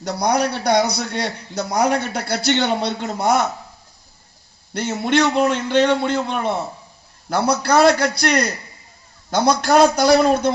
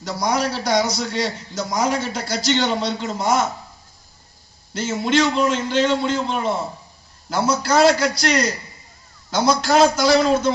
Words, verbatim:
இந்த மானங்கட்ட அரசுக்கு இந்த மானங்கட்ட கட்சிகளை நம்ம இருக்கணுமா? நீங்க முடிவு பண்ணணும், இன்றையில முடிவு பண்ணணும். நமக்கான கட்சி, நமக்கான தலைவன் ஒருத்தர்